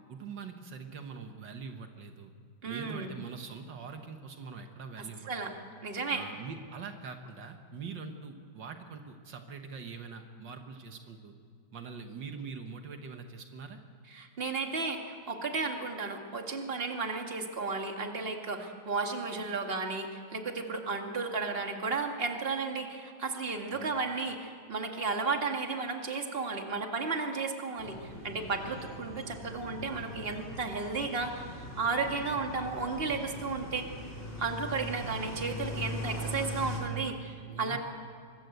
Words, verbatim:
కుటుంబానికి సరిగ్గా మనం వాల్యూ ఇవ్వట్లేదు. లేదు హ్మ్. అంటే మన సొంత ఆరోగ్యం కోసం మనం ఎక్కడా వాల్యూ అస్సల. ఇవ్వట్లేదు. నిజమే. ఆ! మీరు అలా కాకుండా మీరంటూ వాటికంటూ సెపరేట్‌గా ఏమైనా మార్పులు చేసుకుంటూ మనల్ని మీరు మీరు మోటివేట్ ఏమైనా చేసుకున్నారా? నేనైతే ఒక్కటే అనుకుంటాను. వచ్చిన పనిని మనమే చేసుకోవాలి. అంటే లైక్ వాషింగ్ మిషన్‌లో గానీ, లేకపోతే ఇప్పుడు అంట్లు కడగడానికి కూడా యంత్రాలండి. అసలు ఎందుకవన్నీ? మనకి అలవాటనేది మనం చేసుకోవాలి. మన పని మనం చేసుకోవాలి. అంటే బట్టలు ఉతుక్కుంటూ చక్కగా ఉంటే మనకి ఎంత హెల్తీగా, ఆరోగ్యంగా ఉంటామో. వంగి లెగుస్తూ ఉంటే అంట్లు కడిగినా గానీ చేతులకి ఎంత ఎక్సర్‌సైజ్‌గా ఉంటుంది. అలా